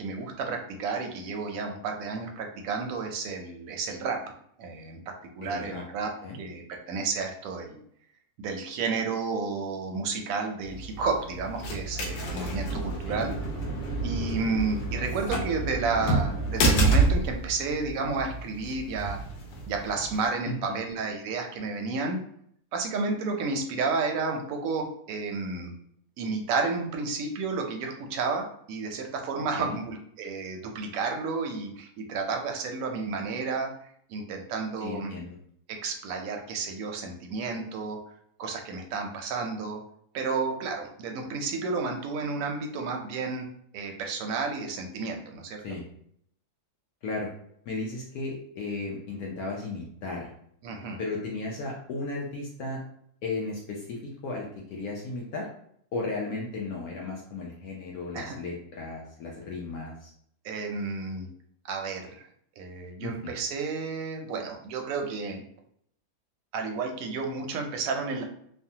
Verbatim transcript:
que me gusta practicar y que llevo ya un par de años practicando es el, es el rap, eh, en particular el Ya. rap Ujú. que pertenece a esto del, del género musical del hip hop, digamos, que es eh, un movimiento cultural. Y, mm, y recuerdo que desde, la, desde el momento en que empecé, digamos, a escribir y a, y a plasmar en el papel las ideas que me venían, básicamente lo que me inspiraba era un poco em, imitar en un principio lo que yo escuchaba y de cierta forma Okey. mul- eh, duplicarlo y, y tratar de hacerlo a mi manera, Sí, intentando mm, entiendo. explayar, qué sé yo, sentimientos, cosas que me estaban pasando. Pero claro, desde un principio lo mantuve en un ámbito más bien eh, personal y de sentimiento, ¿no es cierto? Sí, claro. Me dices que, em, intentabas imitar, Ujú. pero, ¿tenías a un artista en específico al que querías imitar? ¿O realmente no? Era más como el género, las letras, las rimas. Em, a ver, eh, yo Ujú. empecé, bueno, yo creo que al igual que yo, muchos empezaron en